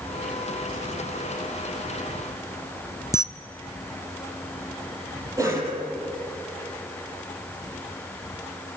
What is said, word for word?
(no speech)